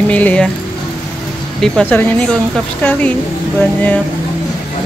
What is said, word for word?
Milih ya. Di pasarnya ini lengkap sekali, banyak